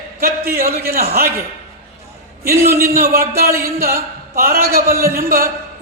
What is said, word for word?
ಕತ್ತಿ ಅಲುಗೆಲೆ ಹಾಗೆ. ಇನ್ನು ನಿನ್ನ ವಾಗ್ದಾಳಿಯಿಂದ ಪಾರಾಗಬಲ್ಲನೆಂಬ